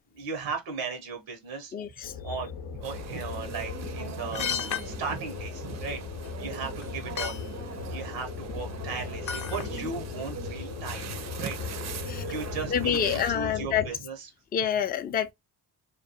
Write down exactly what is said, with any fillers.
You have to manage your business Yes. on, or, you know, like in the starting days, right? You have to give it all. You have to work tirelessly, but you won't feel tired, right? You just need Maybe to choose uh, your that's business. yeah, that